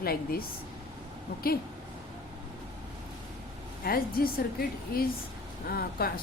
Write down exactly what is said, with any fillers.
like this. Okay, as this circuit is uh,